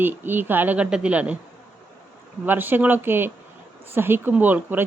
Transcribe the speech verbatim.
ഈ കാലഘട്ടത്തിലാണ്. വർഷങ്ങളൊക്കെ സഹിക്കുമ്പോൾ കുറച്ച്